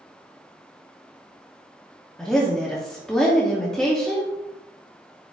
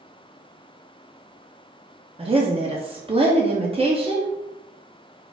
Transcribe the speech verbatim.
But isn't it a splendid invitation?